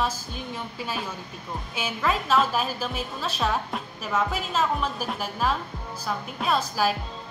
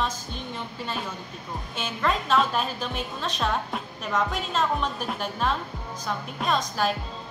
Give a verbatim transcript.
Yun yung priority ko. And right now, dahil gamay ko na siya, diba, pwede na ako magdagdag ng something else like